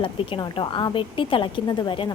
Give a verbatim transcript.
തിളപ്പിക്കണം കേട്ടോ. ആ വെട്ടി തിളയ്ക്കുന്നത് വരെ